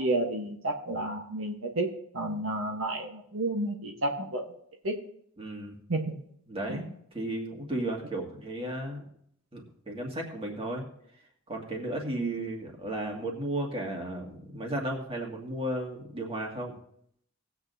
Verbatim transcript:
kia thì chắc là mình sẽ thích, còn uh, loại uống này thì chắc là vợ sẽ thích. Ừ. Đấy thì cũng tùy vào kiểu cái cái ngân sách của mình thôi. Còn cái nữa thì là muốn mua cả máy giặt không hay là muốn mua điều hòa không?